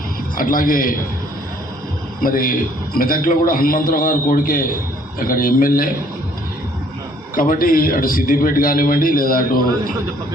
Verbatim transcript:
అట్లాగే మరి మెదక్లో కూడా హనుమంతరావు గారు కొడుకే అక్కడ ఎమ్మెల్యే కాబట్టి అటు సిద్దిపేట కానివ్వండి లేదా అటు